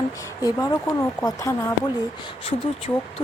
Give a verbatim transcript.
এবারও কোনো কথা না বলে শুধু চোখ